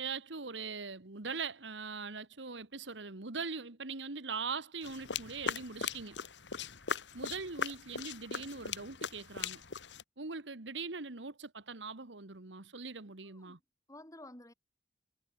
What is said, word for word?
ஏதாச்சும் ஒரு முதல்ல அ ஏதாச்சும் எப்படி சொல்றது? முதல் யூ இப்ப நீங்க வந்து லாஸ்ட் யூனிட் முடிய எழுதி முடிச்சுட்டீங்க. முதல் யூனிட்லேருந்து திடீர்னு ஒரு டவுட் கேட்குறாங்க. உங்களுக்கு திடீர்னு அந்த நோட்ஸ பார்த்தா ஞாபகம் வந்துருமா? சொல்லிட முடியுமா? வந்துரும் வந்துரும்.